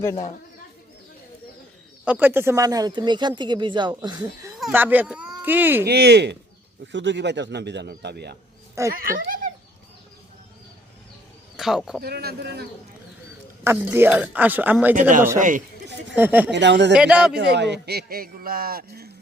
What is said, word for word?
না ও কইতেছে মানহারে তুমি এখান থেকে বিজাও তাবিয়া কি কি শুধু কি পাইতাছ না বিজানোর তাবিয়া আচ্ছা খাও খাও ধরে না ধরে না আব্দি আসো আম্মা এই জায়গায় বসো এটা আমাদের এটাও বিজাইবো এগুলা